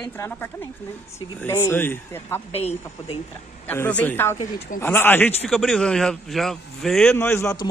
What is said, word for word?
Entrar no apartamento, né? Seguir é bem, isso aí. Tá bem pra poder entrar. É aproveitar o que a gente conquistou. A, a gente fica brisando, já, já vê nós lá tomando